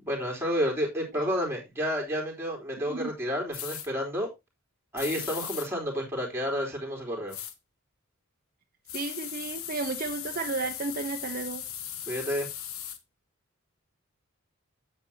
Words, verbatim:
Bueno, es algo divertido. Eh, perdóname, ya, ya me tengo, me tengo que retirar, me están esperando. Ahí estamos conversando, pues, para que ahora salimos a correr. Sí, sí, sí. Me dio mucho gusto saludarte, Antonio. Hasta luego. Cuídate.